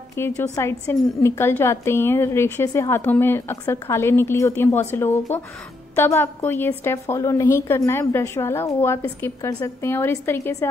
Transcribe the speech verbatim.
के जो साइड से निकल जाते हैं, रेशे से हाथों में अक्सर खाले निकली होती हैं बहुत से लोगों को, तब आपको ये स्टेप फॉलो नहीं करना है ब्रश वाला, वो आप स्किप कर सकते हैं। और इस तरीके से